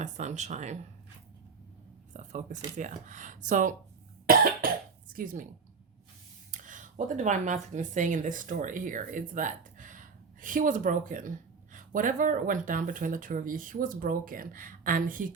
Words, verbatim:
sunshine. If that focuses, yeah. So, excuse me. What the Divine Masculine is saying in this story here is that he was broken. Whatever went down between the two of you, he was broken, and he